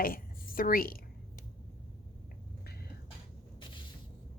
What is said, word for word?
three.